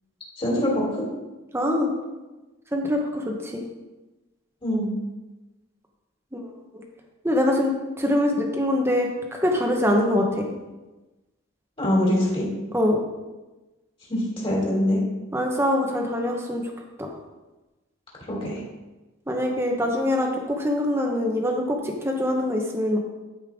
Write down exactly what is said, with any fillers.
센트럴파크? 센트럴파크 좋지. 응. 음. 근데 내가 지금 들으면서 느낀 건데 크게 다르지 않은 것 같아. 아, 우리 둘이? 어. 잘 됐네. 안 싸우고 잘 다녔으면 좋겠다. 그러게. 만약에 나중에라도 꼭 생각나는 이거는 꼭 지켜줘 하는 거 있으면